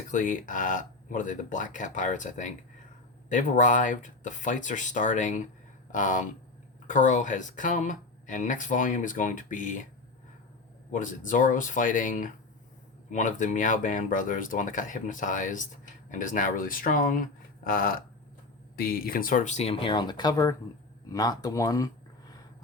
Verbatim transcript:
basically, uh, what are they, the Black Cat Pirates, I think. They've arrived, the fights are starting, um, Kuro has come, and next volume is going to be, what is it, Zoro's fighting one of the Meow Band brothers, the one that got hypnotized and is now really strong. Uh, the you can sort of see him here on the cover, not the one